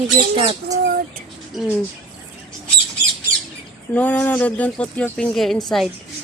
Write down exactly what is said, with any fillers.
Your shot. Mm. No, no, no, don't put your finger inside.